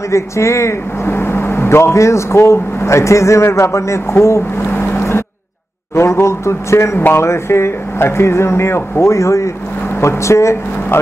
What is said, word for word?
আমি দেখছি ডকিন্স খুব অ্যাথিজমের ব্যাপার নিয়ে খুব শোরগোল তুলছেন, বাংলাদেশে অ্যাথিজম নিয়ে হই হই হচ্ছে।